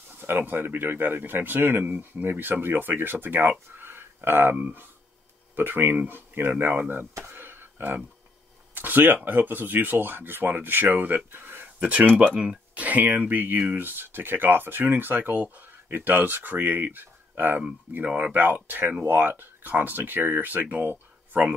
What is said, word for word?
I don't plan to be doing that anytime soon, and maybe somebody will figure something out um, between, you know, now and then. Um, so yeah, I hope this was useful. I just wanted to show that the tune button can be used to kick off a tuning cycle. It does create, um, you know, an about ten watt constant carrier signal from